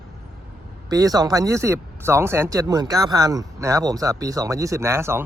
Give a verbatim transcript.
ปีสองพันยี่สิบ สองแสนเจ็ดหมื่นเก้าพัน นะครับผมสำหรับปีสองพันยี่สิบนะสอง